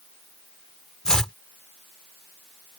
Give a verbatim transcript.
(no speech)